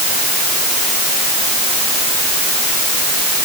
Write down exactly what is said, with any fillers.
(no speech)